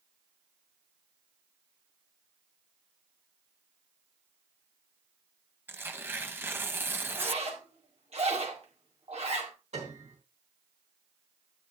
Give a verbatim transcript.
(no speech)